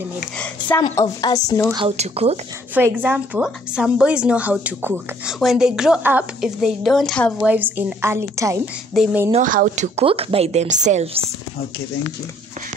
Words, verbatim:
Some of us know how to cook. For example, some boys know how to cook. When they grow up, if they don't have wives in early time, they may know how to cook by themselves. Okay, thank you.